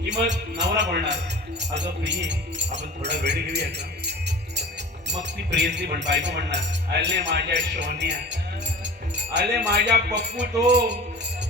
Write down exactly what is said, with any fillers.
की मग नवरा बोलणार अगं प्रिये आपण थोडा वेळ घेऊया का. मग ती प्रियसी म्हण बायको म्हणणार अले माझ्या शोन्या अले माझ्या पप्पू तो